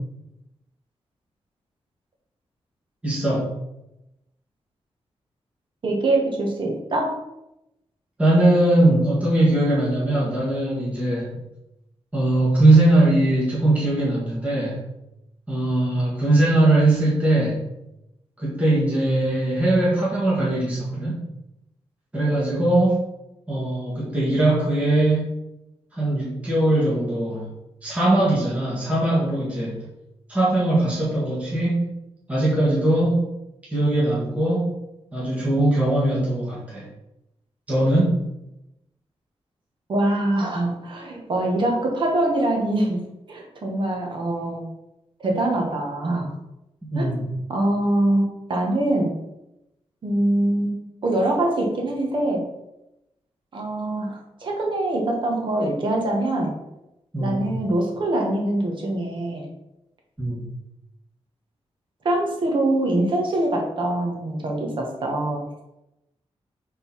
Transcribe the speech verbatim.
있어. 얘기해 줄 수 있어? 나는 어떤 게 기억에 나냐면 나는 이제 어, 군 생활이 조금 기억에 남는데 어, 군 생활을 했을 때 그때 이제 해외 파병을 갈 일이 있었거든. 그래가지고 어, 그때 이라크에 한 육 개월 정도 사막이잖아. 사막으로 이제 파병을 갔었던 것이 아직까지도 기억에 남고 아주 좋은 경험이었던 것 같아. 너는? 와, 와, 이라크 파병이라니. 정말, 어, 대단하다. 음, 어, 나는, 음, 뭐 여러 가지 있긴 한데, 어, 최근에 있었던 거 얘기하자면 음, 나는 로스쿨 다니는 도중에 음, 프랑스로 인턴십을 갔던 적이 있었어.